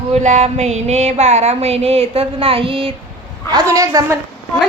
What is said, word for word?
बाबूला महिने बारा महिने येतच नाहीत. अजून एकदा म्हण.